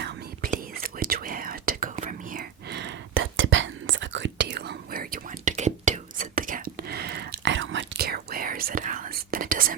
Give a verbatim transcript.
Tell me please which way I ought to go from here. That depends a good deal on where you want to get to, said the cat. I don't much care where, said Alice. Then it doesn't